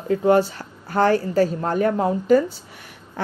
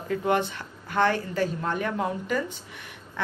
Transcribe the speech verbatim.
It was high in the Himalaya mountains.